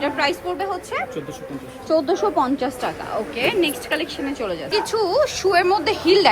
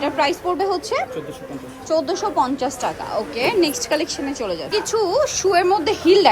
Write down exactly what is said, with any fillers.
এর প্রাইস পড়বে হচ্ছে চোদ্দোশো পঞ্চাশ টাকা। ওকে, নেক্সট কালেকশনে চলে যাচ্ছে। কিছু শু এর মধ্যে হিল